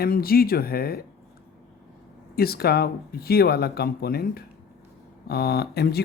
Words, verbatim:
M G जो है इसका ये वाला कंपोनेंट एम जी